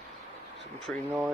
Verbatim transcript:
It's looking pretty nice.